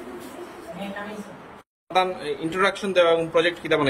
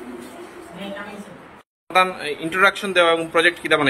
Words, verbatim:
introduction দেওয়া এবং project কিটা বানাই